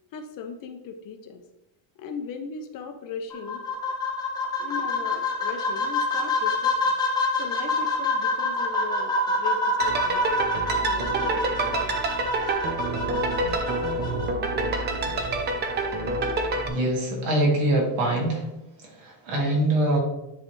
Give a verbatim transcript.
have something to teach us. And when we stop rushing and uh, rushing and start reflecting, so life itself becomes our uh, greatest teacher. And what you say? Yes, I agree your point. And uh,